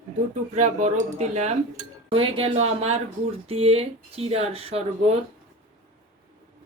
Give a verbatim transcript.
দু টুকরা বরফ দিলাম। হয়ে গেল আমার গুড় দিয়ে চিড়ার শরবত।